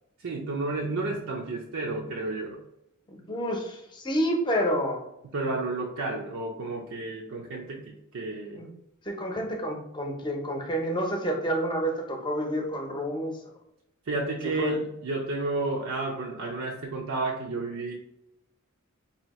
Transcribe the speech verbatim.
Sí, tú no eres, no eres tan fiestero, creo yo. Pues sí, pero Pero a lo local, o como que con gente que, que... sí, con gente con, con quien congenie. No sé si a ti alguna vez te tocó vivir con roomies o Fíjate si fue... que yo tengo, ah, bueno, alguna vez te contaba que yo viví